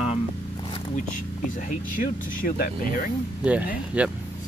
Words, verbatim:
um, which is a heat shield to shield that bearing. Yeah. In there. Yep.